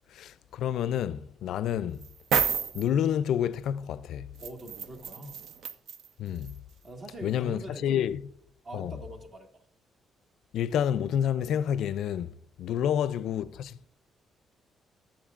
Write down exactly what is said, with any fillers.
그러면은 나는 누르는 쪽을 택할 것 같아. 어, 너 누를 거야? 음. 난 사실 왜냐면 방금 전에 좀, 사실 아, 일단 너 어 먼저 말해봐. 일단은 모든 사람들이 생각하기에는 눌러가지고 사실